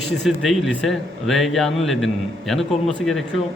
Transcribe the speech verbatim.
Eşlisi değil ise R G A'nın ledinin yanık olması gerekiyor.